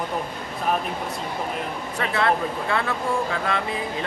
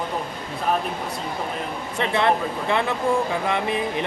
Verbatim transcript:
Ito, sa ating presinto ngayon. Sir, gaano po karami?